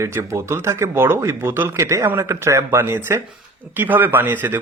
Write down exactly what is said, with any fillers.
এর যে বোতল থাকে বড়, ওই বোতল কেটে এমন একটা ট্র্যাপ বানিয়েছে। কিভাবে বানিয়েছে দেখুন।